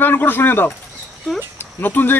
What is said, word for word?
গান করে শুনিয়ে দাও নতুন যে